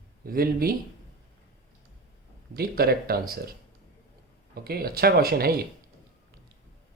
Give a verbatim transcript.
will be the correct answer. Okay, अच्छा question है ये.